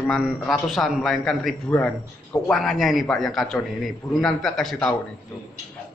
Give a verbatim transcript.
cuman ratusan melainkan ribuan. Keuangannya ini Pak yang kacau nih. Ini burung nanti kita kasih tahu nih. Tuh.